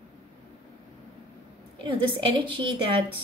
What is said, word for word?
you know, this energy that